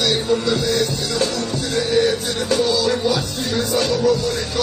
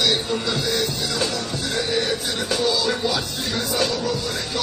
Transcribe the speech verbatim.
From the ledge to the boot to the edge to the door, and watch demons hover over the